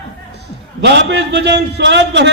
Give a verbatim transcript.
वापिस भजन स्वाद भरे